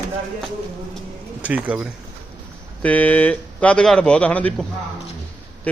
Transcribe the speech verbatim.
ਠੀਕ ਆ ਵੀਰੇ। ਤੇ ਕੱਦ ਘਾਟ ਬਹੁਤ ਆ ਹਨਾ ਦੀਪੂ।